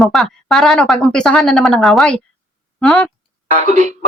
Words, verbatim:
mo pa. Para ano, pag umpisahan na naman ang away. Hmm? Ako di,